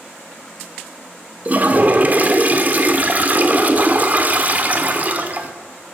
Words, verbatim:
(no speech)